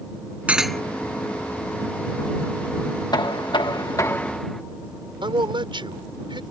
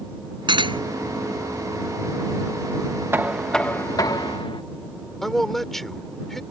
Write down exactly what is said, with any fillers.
I won't let you.